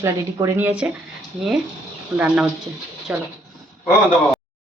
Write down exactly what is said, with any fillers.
মশলা ready করে নিয়েছে, নিয়ে রান্না হচ্ছে। চলো।